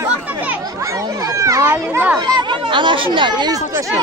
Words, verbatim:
Ana shunday, ey